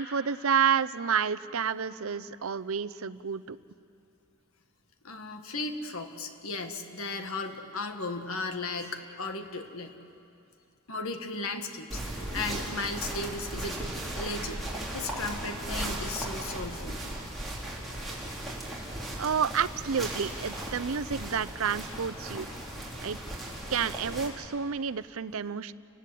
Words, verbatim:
For the Zaz, Miles Davis is always a go-to. Uh, Fleet Fox, yes, their al- album are like audit- like auditory landscapes, and Miles Davis is a legend. His trumpet playing is so soulful. Oh, absolutely. It's the music that transports you. It can evoke so many different emotions.